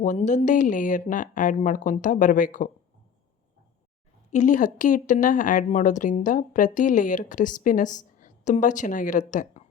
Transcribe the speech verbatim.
ಒಂದೊಂದೇ ಲೇಯರ್ನ ಆ್ಯಡ್ ಮಾಡ್ಕೊತಾ ಬರಬೇಕು. ಇಲ್ಲಿ ಅಕ್ಕಿ ಹಿಟ್ಟನ್ನು ಆ್ಯಡ್ ಮಾಡೋದ್ರಿಂದ ಪ್ರತಿ ಲೇಯರ್ ಕ್ರಿಸ್ಪಿನೆಸ್ ತುಂಬ ಚೆನ್ನಾಗಿರುತ್ತೆ.